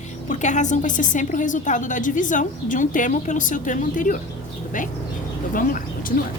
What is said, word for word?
porque a razão vai ser sempre o resultado da divisão de um termo pelo seu termo anterior, tudo bem? Então vamos lá, continuando.